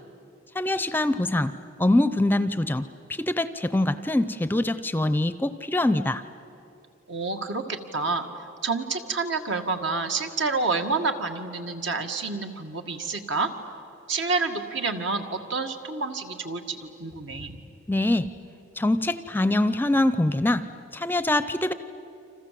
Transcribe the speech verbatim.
참여 시간 보상, 업무 분담 조정, 피드백 제공 같은 제도적 지원이 꼭 필요합니다. 오, 그렇겠다. 정책 참여 결과가 실제로 얼마나 반영됐는지 알 수 있는 방법이 있을까? 신뢰를 높이려면 어떤 소통 방식이 좋을지도 궁금해. 네, 정책 반영 현황 공개나 참여자 피드백